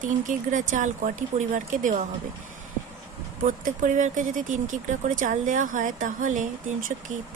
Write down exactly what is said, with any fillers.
তিন কিগ্রা চাল কটি পরিবারকে দেওয়া হবে? প্রত্যেক পরিবারকে যদি তিন কিগ্রা করে চাল দেওয়া হয় তাহলে তিনশো কি